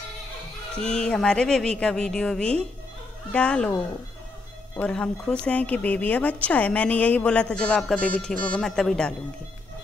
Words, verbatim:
कि हमारे बेबी का वीडियो भी डालो, और हम खुश हैं कि बेबी अब अच्छा है। मैंने यही बोला था जब आपका बेबी ठीक होगा मैं तभी डालूँगी।